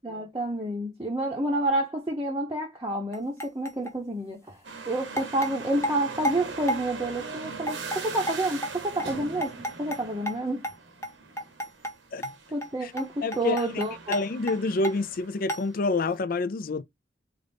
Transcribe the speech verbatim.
Exatamente. E meu, meu namorado conseguia manter a calma. Eu não sei como é que ele conseguia. Eu ficava, ele fala, fazia as coisinhas dele assim, eu falei, você tá fazendo? Você tá fazendo mesmo? Você tá fazendo mesmo? O tempo É porque além, todo. além do, do jogo em si, você quer controlar o trabalho dos outros.